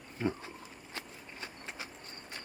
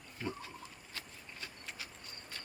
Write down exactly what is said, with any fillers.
(no speech)